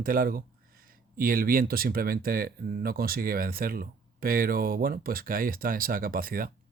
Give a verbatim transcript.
largo y el viento simplemente no consigue vencerlo. Pero bueno, pues que ahí está esa capacidad.